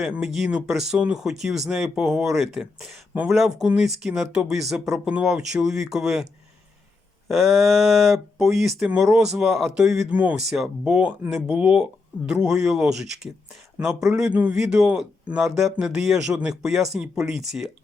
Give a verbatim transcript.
медійну персону, хотів з нею поговорити. Мовляв, Куницький натомість запропонував чоловікові е, поїсти морозива, а той відмовився, бо не було другої ложечки. На оприлюдненому відео нардеп не дає жодних пояснень поліції.